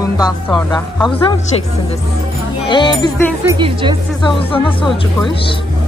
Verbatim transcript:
Bundan sonra havuza mı gideceksiniz? Ee, biz denize gireceğiz. Siz havuzda nasıl olacak o iş?